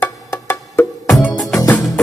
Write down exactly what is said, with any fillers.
(no speech)